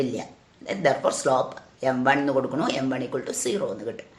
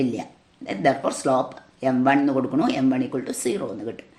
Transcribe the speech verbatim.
ഇല്ല. Therefore slope M one എന്ന് കൊടുക്കണു, M one equal to zero എന്ന് കിട്ടും.